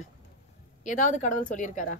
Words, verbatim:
ஏதாவது கடவுள் சொல்லியிருக்காரா?